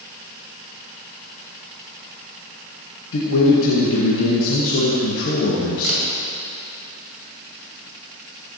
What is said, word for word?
He waited till he regained some sort of control over himself.